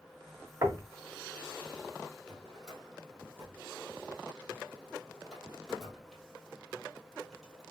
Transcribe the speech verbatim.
(no speech)